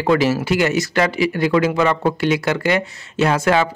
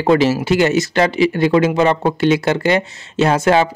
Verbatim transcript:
Recording, ठीक है। Start recording पर आपको क्लिक करके यहाँ से आप